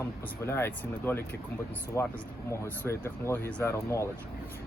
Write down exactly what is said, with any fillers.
дозволяє ці недоліки компенсувати за допомогою своєї технології Zero Knowledge.